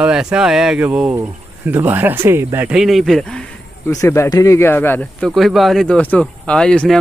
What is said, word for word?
अब ऐसा आया है कि वो दोबारा से बैठे ही नहीं, फिर उससे बैठे नहीं क्या कर। तो कोई बात नहीं दोस्तों, आज उसने